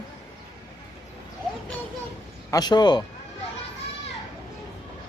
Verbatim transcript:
আসো